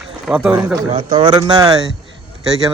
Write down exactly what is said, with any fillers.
वातावरण कसं वातावरण नाही काही